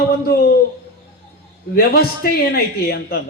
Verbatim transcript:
ಒಂದು ವ್ಯವಸ್ಥೆ ಏನೈತಿ ಅಂತಂದ್ರೆ